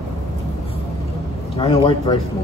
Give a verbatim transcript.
I know white rice more.